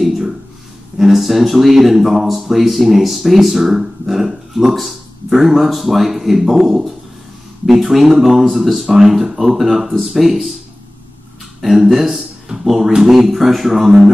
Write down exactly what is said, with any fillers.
procedure. And essentially it involves placing a spacer that looks very much like a bolt between the bones of the spine to open up the space. And this will relieve pressure on the nerve.